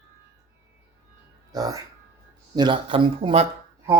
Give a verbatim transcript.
อ่านี่แหละคันผู้มัก